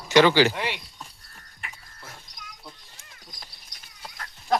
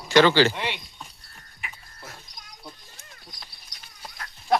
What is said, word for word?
Cherukudi